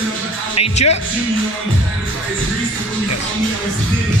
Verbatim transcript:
Ain't you? Yes.